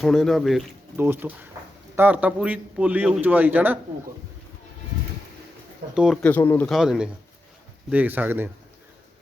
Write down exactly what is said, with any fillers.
ਹੁਣ ਇਹਦਾ ਵੇਖ ਦੋਸਤੋ ਧਾਰ ਤਾਂ ਪੂਰੀ ਪੋਲੀ ਹੋਊ ਚਵਾਈ ਚ ਨਾ ਤੋੜ ਕੇ ਤੁਹਾਨੂੰ ਦਿਖਾ ਦਿੰਦੇ ਆ ਦੇਖ ਸਕਦੇ ਆ